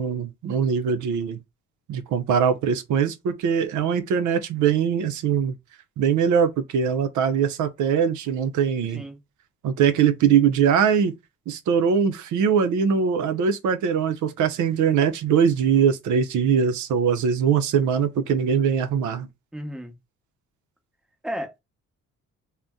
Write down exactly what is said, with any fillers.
um, um nível de, de comparar o preço com eles, porque é uma internet bem, assim, bem melhor, porque ela tá ali a satélite, não tem, Sim. não tem aquele perigo de, ai, estourou um fio ali no, a dois quarteirões, vou ficar sem internet dois dias, três dias, ou às vezes uma semana, porque ninguém vem arrumar. Uhum. É,